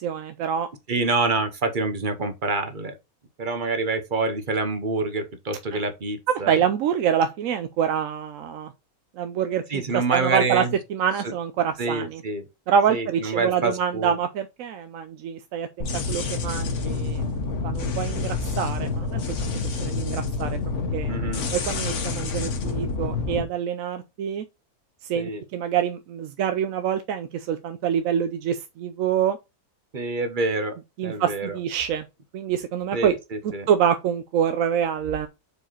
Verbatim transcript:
situazione, però Sì, no, no, infatti non bisogna comprarle. Però magari vai fuori, ti fai l'hamburger piuttosto che la Vabbè, pizza. l'hamburger alla fine è ancora l'hamburger Sì, se pizza non se vai una volta alla magari settimana sono s ancora sì, sani. sì, Però a sì, volte se non vai ricevo al la fast domanda: food. "Ma perché mangi stai attenta a quello che mangi?" Mi fa: "Non vuoi ingrassare." Ma non è soltanto questione di ingrassare, è proprio che Mh-mh. poi quando inizi a mangiare pulito e ad allenarti, senti Sì. che magari, mhmm, sgarri una volta e anche soltanto a livello digestivo Sì, è mh, vero, ti è vero. infastidisce. Quindi secondo me Sì, poi sì, sì. tutto va a concorrere al